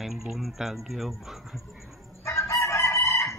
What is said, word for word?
Em buntag yo.